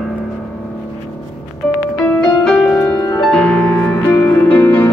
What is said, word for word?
(no speech)